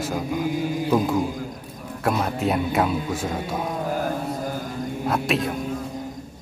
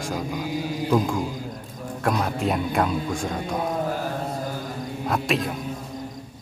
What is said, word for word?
Tunggu kematian kamu, Gusroto. Mati kamu.